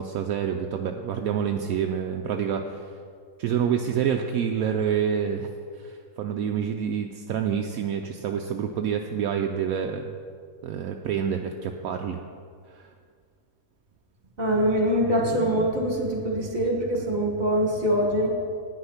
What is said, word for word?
questa serie, ho detto vabbè, guardiamole insieme. In pratica ci sono questi serial killer e fanno degli omicidi stranissimi e ci sta questo gruppo di F B I che deve eh, prenderli e acchiapparli. Ah, non mi, non mi piacciono molto questo tipo di serie perché sono un po' ansiogeni.